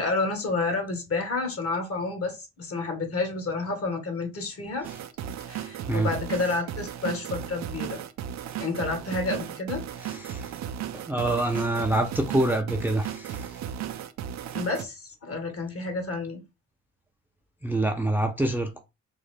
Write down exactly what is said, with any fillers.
قالوا وأنا صغيرة بسباحة عشان أعرف أعوم بس بس ما حبيتهاش بصراحة فما كملتش فيها إمم. وبعد كده لعبت سكواش فترة كبيرة. أنت لعبت حاجة قبل كده؟ آه، أنا لعبت كورة قبل كده. بس ولا كان في حاجة تانية؟ لأ، ما لعبتش غير